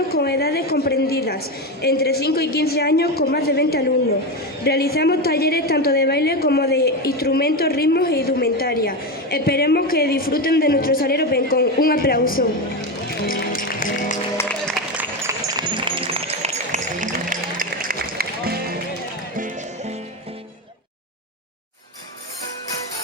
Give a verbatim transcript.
con edades comprendidas entre cinco y quince años con más de veinte alumnos. Realizamos talleres tanto de baile como de instrumentos, ritmos e indumentaria. Esperemos que disfruten de nuestro Salero Pencón. Un aplauso.